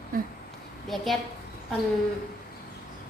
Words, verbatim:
เบียร์แก๊สอัน